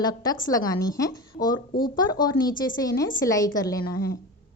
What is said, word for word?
अलग टक्स लगानी है और ऊपर और नीचे से इन्हें सिलाई कर लेना है।